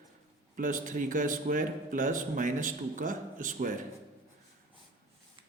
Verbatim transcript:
Plus three का square plus minus two का square.